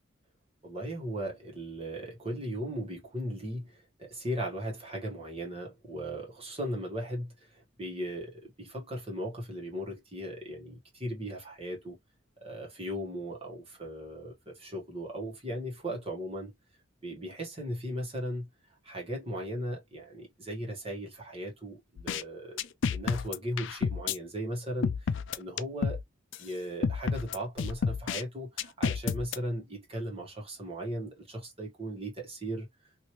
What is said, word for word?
والله هو ال كل يوم وبيكون ليه تأثير على الواحد في حاجة معيّنة، وخصوصًا لمّا الواحد بي بيفكّر في المواقف اللي بيمُر كتير يعني كتير بيها في حياته آآ، في يومه أو في في في شغله أو في يعني في وقته عمومًا، بي بيحس إن في مثلًا حاجات معيّنة يعني زي رسايل في حياته ل إنها توجّهه لشيء معيّن، زي مثلًا إن هو ي حاجة تتعطّل مثلًا في حياته علشان مثلًا يتكلّم مع شخص معيّن، الشخص ده يكون ليه تأثير